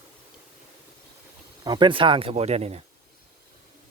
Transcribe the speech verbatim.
เอาเป็นสร้างแค่บ่เดียวนี่เนี่ย